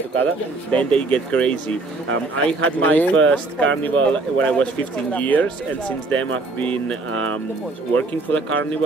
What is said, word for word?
Then they get crazy. Um, I had my first carnival when I was fifteen years, and since then I've been um, working for the carnival.